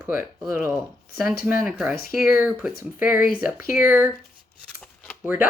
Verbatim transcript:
put a little sentiment across here, put some fairies up here. We're done.